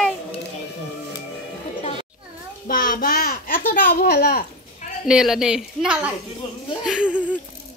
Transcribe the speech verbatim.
বাবা এতটা অবহেলা নেলা নে না লাগে